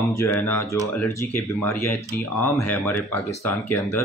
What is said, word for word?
हम जो है ना जो एलर्जी की बीमारियां इतनी आम है हमारे पाकिस्तान के अंदर,